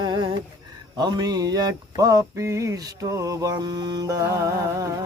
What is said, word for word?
আমি এক পাপিষ্ঠ বান্দা।